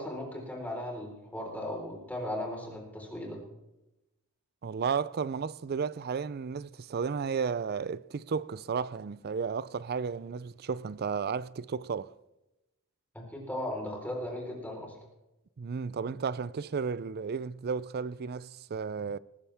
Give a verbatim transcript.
مثلا ممكن تعمل عليها الحوار ده او تعمل عليها مثلا التسويق ده؟ والله اكتر منصة دلوقتي حاليا الناس بتستخدمها هي التيك توك الصراحة يعني، فهي اكتر حاجة يعني الناس بتشوفها. انت عارف التيك توك طبعا. اكيد طبعا، ده اختيار جميل جدا اصلا. امم طب انت عشان تشهر الايفنت ده وتخلي فيه ناس